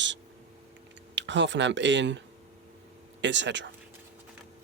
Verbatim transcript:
half an amp in, et cetera.